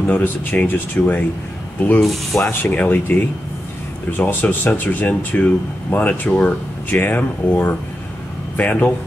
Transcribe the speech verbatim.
Notice it changes to a blue flashing L E D. There's also sensors in to monitor jam or vandal